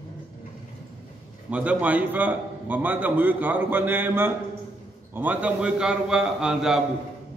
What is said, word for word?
Madam Haifa, Wamada Muikaruba Nema, Wamada Muikarwa and Abu.